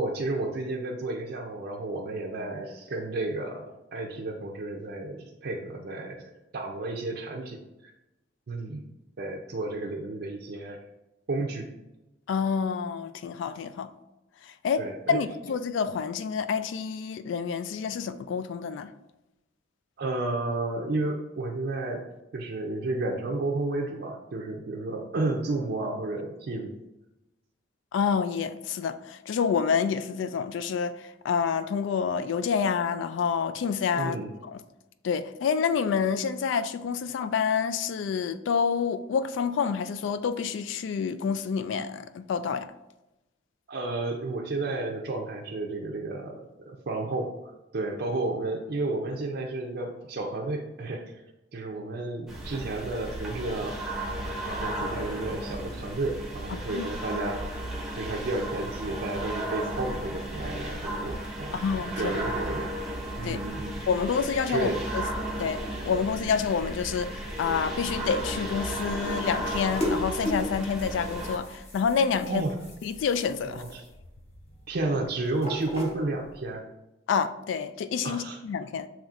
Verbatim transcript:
我其实我最近在做一个项目，然后我们也在跟这个 I T 的同事在配合，在打磨一些产品，嗯，在做这个领域的一些工具。哦，挺好，挺好。哎，对，那你们做这个环境跟 I T 人员之间是怎么沟通的呢？呃，因为我现在就是也是远程沟通为主啊，就是比如说 Zoom 啊或者 Teams。哦，也是的，就是我们也是这种，就是啊、通过邮件呀，然后 Teams 呀这嗯，种。对，哎，那你们现在去公司上班是都 work from home，还是说都必须去公司里面报道呀？呃，我现在的状态是这个这个呃 from home，对，包括我们，因为我们现在是一个小团队，就是我们之前的同事呢，然后组成了一个小的团队啊，所以说大家就像第二天起，大家都是 base home 这个来工作啊，哦，比较这样。灵活一点。对，嗯，我们公司要求我们对，就是，对，我们公司要求我们就是啊、必须得去公司两天，然后剩下三天在家工作，然后那两天呢哦，可以自由选择。我天，天呐，只用去公司两天啊，对，就一星期两天。